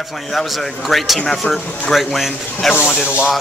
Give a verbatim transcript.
Definitely, that was a great team effort, great win. Everyone did a lot.